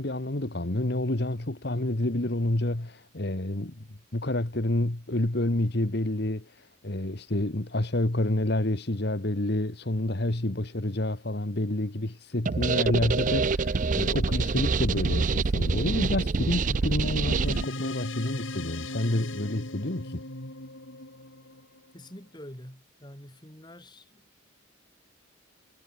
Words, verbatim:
bir anlamı da kalmıyor. Ne olacağını çok tahmin edilebilir olunca e, bu karakterin ölüp ölmeyeceği belli, e, işte aşağı yukarı neler yaşayacağı belli, sonunda her şeyi başaracağı falan belli gibi hissettiğin yerlerde de e, o klişelik de böyle aslında. Onun biraz film kültüründen yavaş yavaş kopmaya başladığını hissediyorum. Sen de böyle hissediyor musun? Kesinlikle öyle. Yani filmler